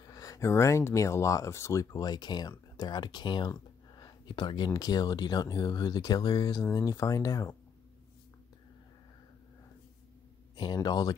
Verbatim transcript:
It reminded me a lot of Sleepaway Camp. They're out of camp, people are getting killed, you don't know who the killer is, and then you find out. And all the